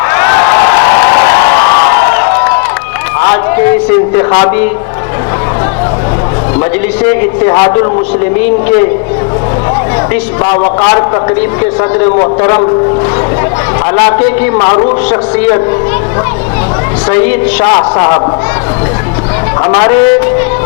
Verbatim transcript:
आज के इस इंतखाबी मजलिसे इत्तेहादुल मुस्लिमीन के इस बावकार तकरीब के सदर मोहतरम इलाके की मारूफ शख्सियत सईद शाह साहब, हमारे